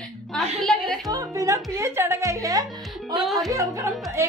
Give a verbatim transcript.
आपको लग रहा है तो बिना पिए चढ़ गई है और अभी हम